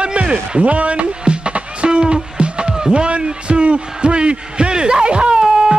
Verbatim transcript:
One minute. One, two, one, two, three, hit it. Say ho!